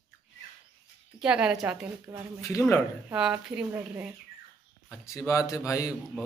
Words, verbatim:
तो क्या कहना चाहते हैं उनके बारे में? फिल्म लड़ रहे हैं। हाँ फिल्म लड़ रहे हैं। अच्छी बात है भाई।